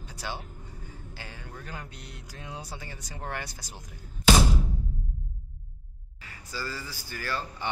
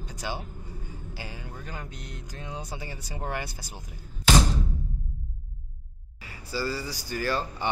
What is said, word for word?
Patel, and we're gonna be doing a little something at the Singapore Writers Festival today. So this is the studio.